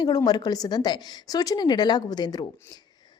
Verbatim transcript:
ಮರುಕಳಿಸದಂತೆ ಸೂಚನೆ ನೀಡಲಾಗುವುದು ಎಂದರು.